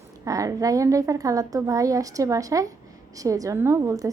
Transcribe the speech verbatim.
আর Ryan রাইফার খালাতো ভাই আসছে বাসায়, সেজন্য বলতে